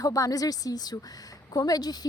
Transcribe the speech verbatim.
roubar no exercício, como é difícil